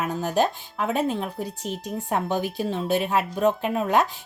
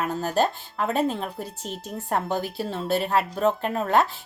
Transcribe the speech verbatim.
കാണുന്നത്. അവിടെ നിങ്ങൾക്കൊരു ചീറ്റിംഗ് സംഭവിക്കുന്നുണ്ട്. ഒരു ഹാർട്ട് ബ്രോക്കൺ ഉള്ള